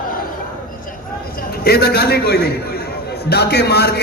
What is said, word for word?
ये तो गल ही कोई नहीं, डाके मार के